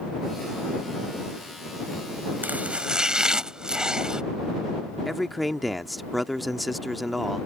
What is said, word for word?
Every crane danced, brothers and sisters and all,